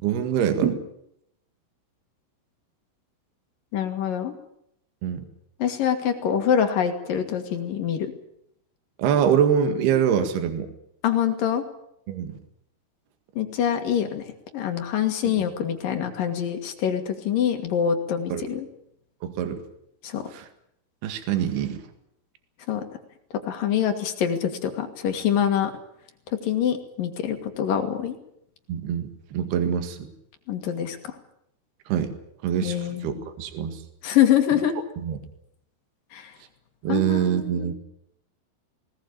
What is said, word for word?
ごふんぐらいかな。なるほど。うん。私は結構お風呂入ってる時に見る。ああ、俺もやるわ、それも。あ、本当？うん。めっちゃいいよね。あの、半身浴みたいな感じしてる時にぼーっと見てる。わかる。そう。確かにいい。そうだね。とか、歯磨きしてる時とか、そういう暇な時に見てることが多い。うんうん、わかります。本当ですか？はい、激しく共感します。えー、うん